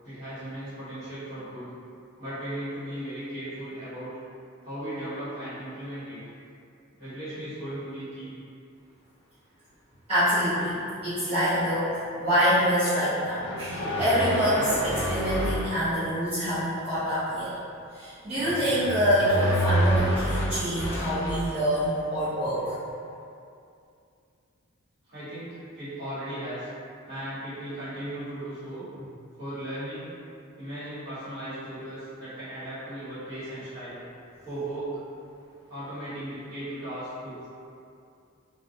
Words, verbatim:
It has immense potential for good, but we need to be very careful about how we develop and implement it. Regulation is going to be key. Absolutely. It's like the Wild West right now. Everyone's experimenting and the rules haven't caught up yet. Do you think uh, it will fundamentally change how we learn or work? I think it already has, and it will continue to do so. For learning, imagine personalized tutors that can adapt to your pace and style. For work, automating repetitive tasks with